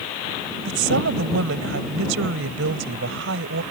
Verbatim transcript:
But some of the women have literary ability of a high order.